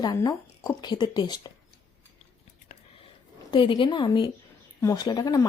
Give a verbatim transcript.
রান্নাও খুব খেতে টেস্ট। তো এদিকে না আমি মশলাটাকে না